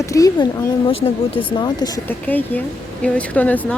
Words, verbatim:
Потрібен, але можна буде знати, що таке є. І ось хто не знав,